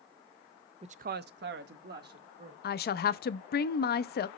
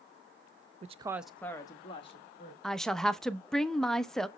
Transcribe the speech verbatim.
which caused Clara to blush. I shall have to bring my silk